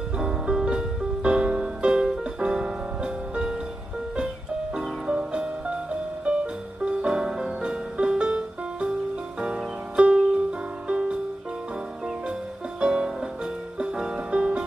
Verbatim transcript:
(no speech)